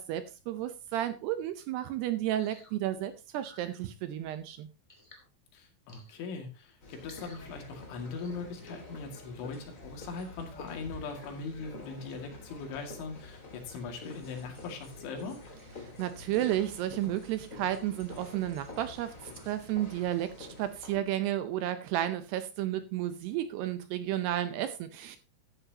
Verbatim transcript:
Selbstbewusstsein und machen den Dialekt wieder selbstverständlich für die Menschen. Okay. Gibt es dann vielleicht noch andere Möglichkeiten, jetzt Leute außerhalb von Vereinen oder Familie für den Dialekt zu begeistern? Jetzt zum Beispiel in der Nachbarschaft selber? Natürlich, solche Möglichkeiten sind offene Nachbarschaftstreffen, Dialektspaziergänge oder kleine Feste mit Musik und regionalem Essen.